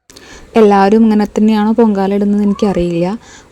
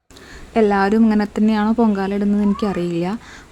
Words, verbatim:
എല്ലാവരും ഇങ്ങനെ തന്നെയാണോ പൊങ്കാല ഇടുന്നത് എനിക്കറിയില്ല.